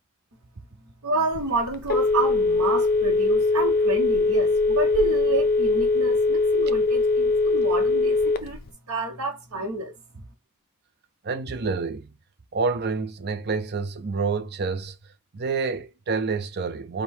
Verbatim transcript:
Well, modern clothes are mass produced and trendy, yes, but they lack uniqueness. Mixing vintage pieces with modern basic creates style that's timeless. And jewelry. All rings, necklaces, brooches, they tell a story.